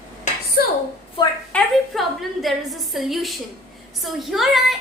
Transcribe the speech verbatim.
So, for every problem there is a solution. So here I